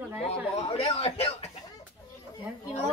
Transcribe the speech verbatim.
Bỏ bỏ đéo đéo.